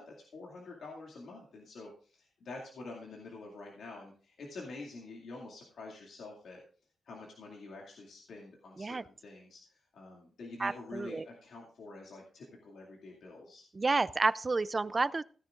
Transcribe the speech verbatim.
That's four hundred dollars a month, and so that's what I'm in the middle of right now, and it's amazing. You you almost surprise yourself at how much money you actually spend on certain Yes. things, um, that you never really Absolutely. account for as, like, typical everyday bills. Yes, absolutely. So I'm glad that